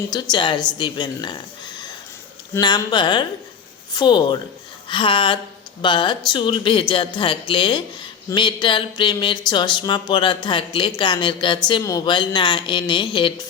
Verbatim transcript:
কিন্তু চার্জ দিবেন না। নাম্বার ফোর, হাত বা চুল ভেজা থাকলে, মেটাল ফ্রেমের চশমা পরা থাকলে কানের কাছে মোবাইল না এনে হেডফোন